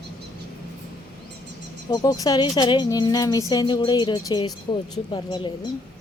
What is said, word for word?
ఒక్కొక్కసారి సరే నిన్న మిస్ అయింది కూడా ఈరోజు చేసుకోవచ్చు, పర్వాలేదు.